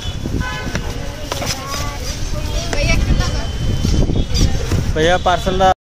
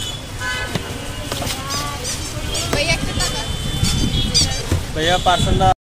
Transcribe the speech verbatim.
भैया पार्सल